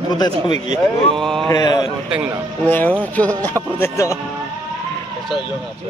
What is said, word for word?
Protes apa iki? Oh, syuting lah. Lha, protes to. Besok yo ngaji.